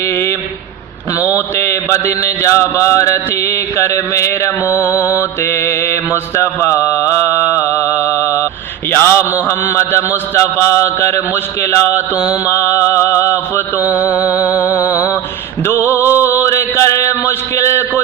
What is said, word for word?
मोते बदिन जाबार थी कर मेहर मोते मुस्तफ़ा या मोहम्मद मुस्तफ़ा कर मुश्किलातों माफ तू दूर कर मुश्किल